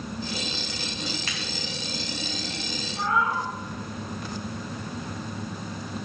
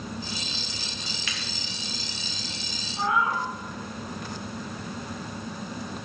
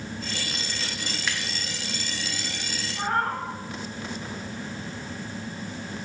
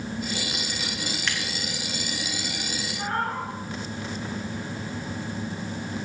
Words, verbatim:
(no speech)